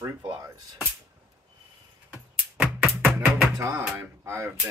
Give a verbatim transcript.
fruit flies. And over time, I have been